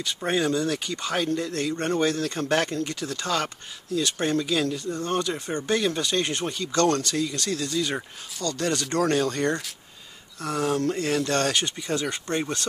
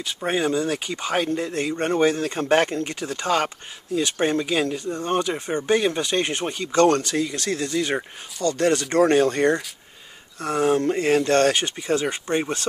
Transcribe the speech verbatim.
spraying them, and then they keep hiding it. They run away, then they come back and get to the top. Then you spray them again. As long as if they're a big infestation, you just want to keep going. So you can see that these are all dead as a doornail here, um, and uh, it's just because they're sprayed with